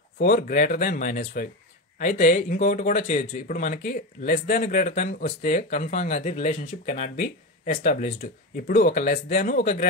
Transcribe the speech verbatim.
Four greater than minus five. అయితే ఇంకొకటి కూడా చేయొచ్చు. ఇప్పుడు మనకి లెస్ దాన్ గ్రేటర్ దాన్ వస్తే కన్ఫర్మ్ గా అది రిలేషన్షిప్ కెనాట్ బి ఎస్టాబ్లిష్డ్. ఇప్పుడు ఒక లెస్ దాన్ ఒక